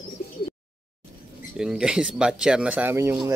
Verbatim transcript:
Yun guys, batcher na sa amin yung